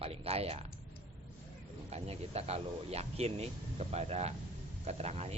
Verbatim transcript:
paling kaya. Makanya kita kalau yakin nih kepada keterangannya